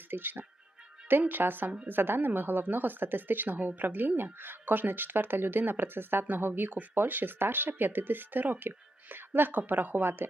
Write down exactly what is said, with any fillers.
оптимістично. Тим часом, за даними Головного статистичного управління, кожна четверта людина працездатного віку в Польщі старша п'ятдесят років. Легко порахувати,